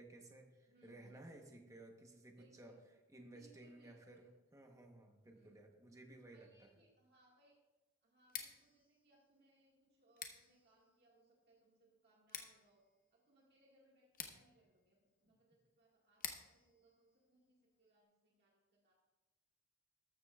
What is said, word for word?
कैसे रहना है इसी के, और किसी से कुछ इन्वेस्टिंग या फिर हाँ हाँ हाँ बिल्कुल यार, मुझे भी वही वही लगता है। देखिए हाँ, वही हाँ, बिल्कुल जैसे कि अब तुमने कुछ अ, तुमने काम किया हो सकता है तुमसे वो काम ना हो रहा हो। अब तुम अकेले घर में बैठ के क्या ही कर लोगे? अब अगर जब तुम्हारे पास आस-पास कोई होगा तो उससे पूछ नहीं सकते हो यार इसमें क्या दिक्कत आ